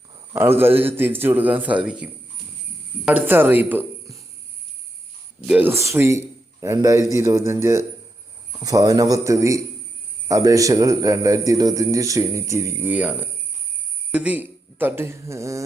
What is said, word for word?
ആൾക്കാർക്ക് തിരിച്ചു കൊടുക്കാൻ സാധിക്കും. അടുത്ത അറിയിപ്പ്, ഗൃഹശ്രീ രണ്ടായിരത്തി ഇരുപത്തഞ്ച് ഭവന പദ്ധതി അപേക്ഷകൾ രണ്ടായിരത്തി ഇരുപത്തഞ്ച് ക്ഷണിച്ചിരിക്കുകയാണ്. ഇത് തട്ടി